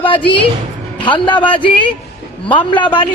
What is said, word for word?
ধান্দাবাজি, মামলা বাণিজ্য